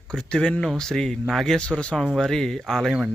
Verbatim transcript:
కృత్తివెన్ను శ్రీ నాగేశ్వర స్వామి వారి ఆలయం అండి.